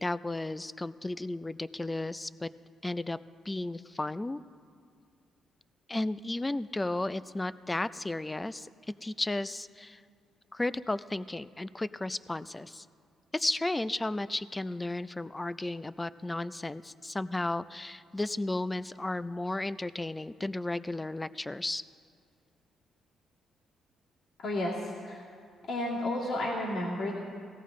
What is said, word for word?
that was completely ridiculous but ended up being fun. And even though it's not that serious, it teaches critical thinking and quick responses. It's strange how much you can learn from arguing about nonsense. Somehow, these moments are more entertaining than the regular lectures. Oh yes. And also I remembered